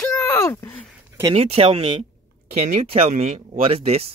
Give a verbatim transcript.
go! Can you tell me, can you tell me what is this?